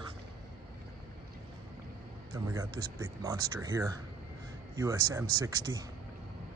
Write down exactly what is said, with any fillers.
Then we got this big monster here, U S M sixty.